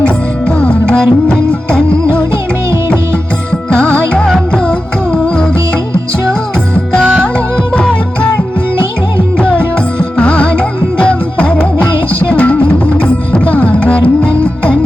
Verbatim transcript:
കാർവർണ്ണൻ തന്നുടെ മേനി കായാമ്പൂ പൂവിരിച്ചു കാണുമ്പോൾ കണ്ണിനെന്തൊരു ആനന്ദം പരവേശം കാർവർണ്ണൻ തൻ